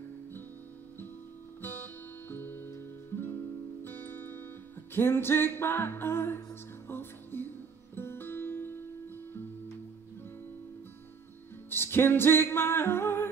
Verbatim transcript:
Can't take my eyes off you. Just can't take my eyes